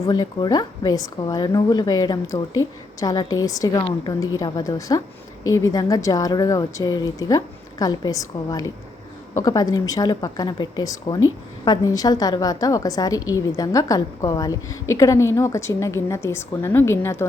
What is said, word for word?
నువ్వుల్ని కూడా వేసుకోవాలి. నువ్వులు వేయడంతో చాలా టేస్టీగా ఉంటుంది ఈ రవ్వ దోశ. ఈ విధంగా జారుడుగా వచ్చే రీతిగా కలిపేసుకోవాలి. ఒక పది నిమిషాలు పక్కన పెట్టేసుకొని పది నిమిషాల తర్వాత ఒకసారి ఈ విధంగా కలుపుకోవాలి. ఇక్కడ నేను ఒక చిన్న గిన్నె తీసుకున్నాను. గిన్నెతో